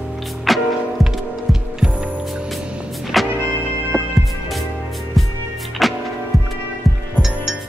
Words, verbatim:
(no speech)